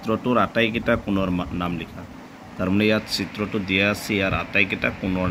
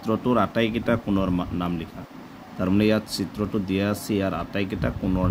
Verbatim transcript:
চিত্ৰটোৰ আটাইকেইটা কোণৰ নাম লিখা। তাৰ মানে ইয়াত চিত্ৰটো দিয়া আছে ইয়াৰ আটাইকেইটা কোণৰ